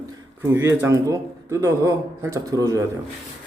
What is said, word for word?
그 위에 장도 뜯어서 살짝 들어줘야 돼요.